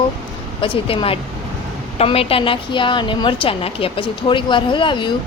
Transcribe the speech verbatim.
પછી તેમાં ટમેટાં નાખ્યા અને મરચાં નાખ્યા, પછી થોડીક વાર હલાવ્યું